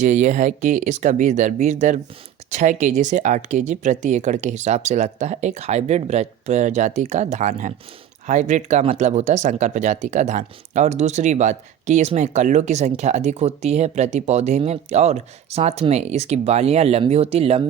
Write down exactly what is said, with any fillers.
ये यह है कि इसका बीज दर बीज दर छः केजी से आठ केजी प्रति एकड़ के हिसाब से लगता है। एक हाइब्रिड प्रजाति का धान है। हाइब्रिड का मतलब होता है संकर प्रजाति का धान। और दूसरी बात कि इसमें कल्लों की संख्या अधिक होती है प्रति पौधे में, और साथ में इसकी बालियां लंबी होती लंबी